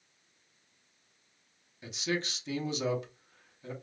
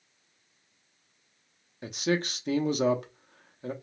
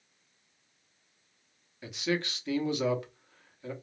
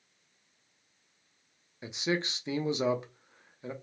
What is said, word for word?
At six, steam was up, and